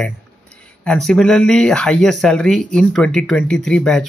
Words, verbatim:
And similarly, highest salary in twenty twenty-three batch